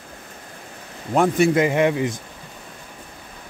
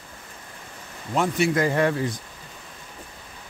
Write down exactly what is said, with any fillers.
One thing they have is